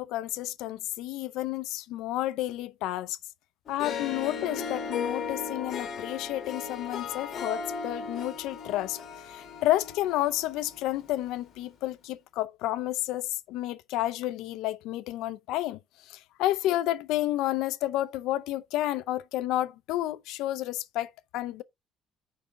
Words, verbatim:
Consistency even in small daily tasks. I have noticed that noticing and appreciating someone's efforts build mutual trust. Trust can also be strengthened when people keep co- promises made casually, like meeting on time. I feel that being honest about what you can or cannot do shows respect and